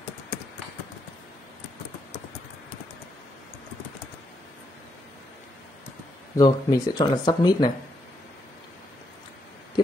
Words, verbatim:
Rồi mình sẽ chọn là Submit này.